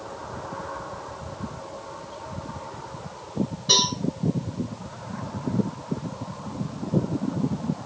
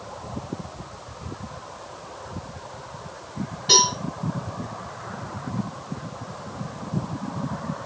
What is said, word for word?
(no speech)